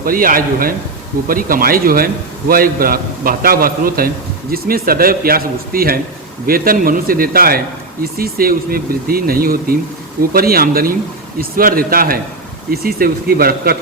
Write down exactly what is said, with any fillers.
ऊपरी आय जो है, ऊपरी कमाई जो है वह एक बहता हुआ स्रोत है जिसमें सदैव प्यास बुझती है। वेतन मनुष्य देता है, इसी से उसमें वृद्धि नहीं होती। ऊपरी आमदनी ईश्वर देता है, इसी से उसकी बरकत